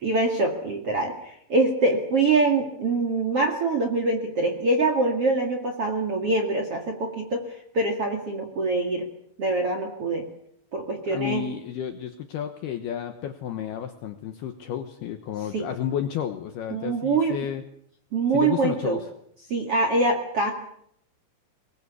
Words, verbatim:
iba en shock, literal. Este, fui en marzo del dos mil veintitrés y ella volvió el año pasado en noviembre, o sea, hace poquito, pero esa vez sí no pude ir, de verdad no pude, por A cuestiones, mí, yo, yo he escuchado que ella perfumea bastante en sus shows, ¿sí? Como sí, hace un buen show, o sea, ella sí muy, se, sí le muy gustan buen los shows. show. Sí, a ella, ca-